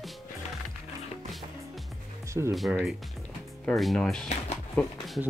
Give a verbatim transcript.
This is a very, very nice book, isn't it?